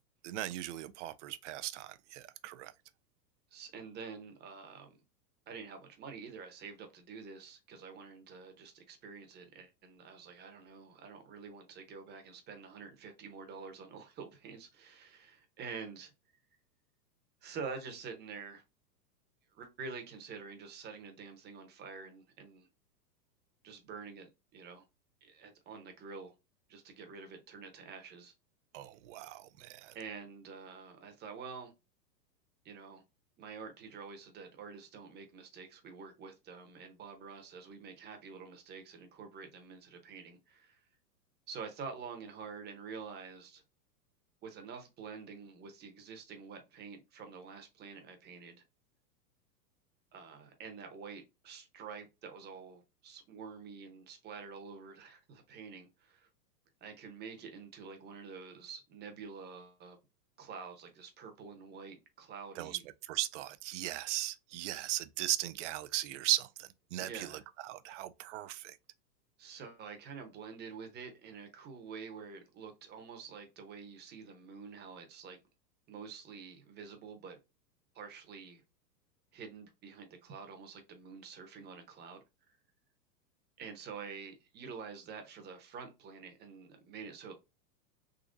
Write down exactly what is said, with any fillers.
Isn't that usually a pauper's pastime? Yeah, correct. S- And then um, I didn't have much money either. I saved up to do this because I wanted to just experience it. a- And I was like, I don't know, I don't really want to go back and spend one hundred fifty more dollars on oil paints. And so I was just sitting there, re- really considering just setting the damn thing on fire and and just burning it, you know, at, on the grill just to get rid of it, turn it to ashes. Oh, wow, man. And uh, I thought, well, you know, my art teacher always said that artists don't make mistakes, we work with them. And Bob Ross says we make happy little mistakes and incorporate them into the painting. So I thought long and hard and realized with enough blending with the existing wet paint from the last planet I painted, uh, and that white stripe that was all wormy and splattered all over the painting, I can make it into like one of those nebula uh, clouds, like this purple and white That was cloudy. my first thought. Yes, yes, a distant galaxy or something. Nebula Yeah. cloud, how perfect. So I kind of blended with it in a cool way where it looked almost like the way you see the moon, how it's like mostly visible but partially hidden behind the cloud, almost like the moon surfing on a cloud. And so I utilized that for the front planet and made it so